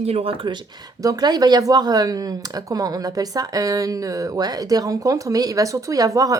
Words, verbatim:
l'oracle G. Donc là, il va y avoir, euh, comment on appelle ça, une, ouais, des rencontres, mais il va surtout y avoir